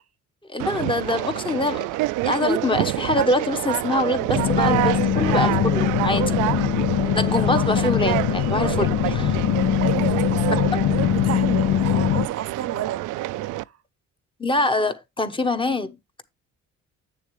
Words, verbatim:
لا ده ده بوكس ده. عايزه اقول لك ما بقاش في حاجه دلوقتي بس اسمها ولاد بس وبنات بس، كله بقى كله عادي. ده الجمباز بقى فيه ولاد يعني صباح الفل. ايوه ايوه، الجمباز بتاع الجمباز اصلا ولد. لا، كان في بنات.